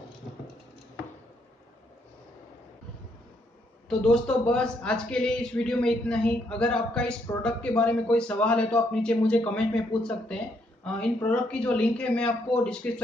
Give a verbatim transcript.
तो दोस्तों बस आज के लिए इस वीडियो में इतना ही। अगर आपका इस प्रोडक्ट के बारे में कोई सवाल है तो आप नीचे मुझे कमेंट में पूछ सकते हैं। इन प्रोडक्ट की जो लिंक है मैं आपको डिस्क्रिप्शन